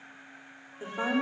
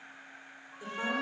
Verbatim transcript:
The farm